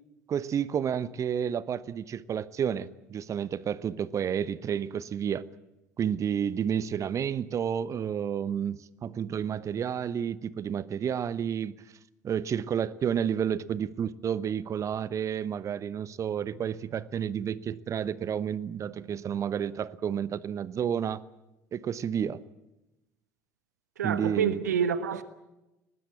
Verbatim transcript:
Così come anche la parte di circolazione, giustamente per tutto, poi aerei, treni, così via. Quindi dimensionamento, ehm, appunto i materiali, tipo di materiali, eh, circolazione a livello tipo di flusso veicolare, magari, non so, riqualificazione di vecchie strade per aumen- dato che sono magari il traffico è aumentato in una zona e così via. Certo, Quindi quindi la prossima